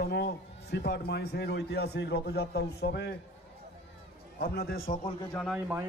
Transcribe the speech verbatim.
শ্রীপাঠ মাইন্সের ঐতিহাসিক রথযাত্রা উৎসবে আপনাদের সকলকে জানাই মায়ের